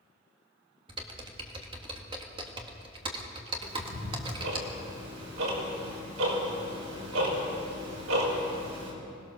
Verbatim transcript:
(no speech)